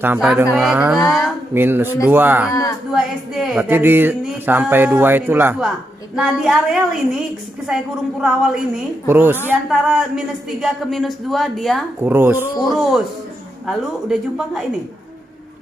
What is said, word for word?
sampai dengan minus dua. S D. Berarti di sampai dua itulah. Nah, di areal ini saya kurung kurawal ini kurus. Di antara minus tiga ke minus dua dia kurus. Kurus. Lalu udah jumpa nggak ini?